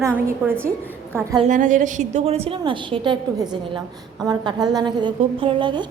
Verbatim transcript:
আমি কি করেছি, কাঁঠাল দানা যেটা সিদ্ধ করেছিলাম না সেটা একটু ভেজে নিলাম। আমার কাঁঠাল দানা খেতে খুব ভালো লাগে।